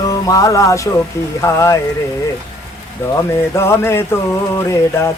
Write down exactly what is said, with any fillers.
মালা সখী হায় রে দমে দমে তোরে ডাক